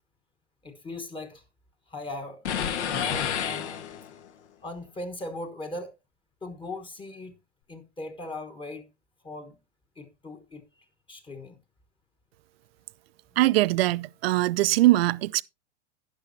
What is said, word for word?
It feels like I have I am on fence about whether to go see it in theater or wait for it to it streaming. I get that. Uh, the cinema